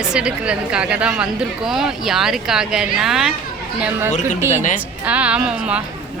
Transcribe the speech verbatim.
Dress எடுக்கிறதுக்காக தான் வந்திருக்கோம். யாருக்காகனா நம்ம குட்டி ஆ ஆமாம்மா